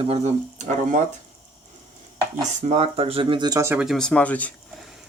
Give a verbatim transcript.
Bardzo aromat i smak, także w międzyczasie będziemy smażyć